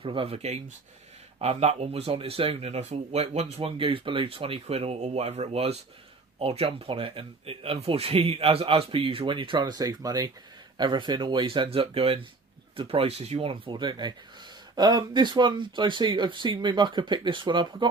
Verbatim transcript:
of other games. And that one was on its own, and I thought, once one goes below twenty quid or, or whatever it was, I'll jump on it. And it, unfortunately, as as per usual, when you're trying to save money, everything always ends up going the prices you want them for, don't they? Um, this one, I see, I've seen my mucker pick this one up. I got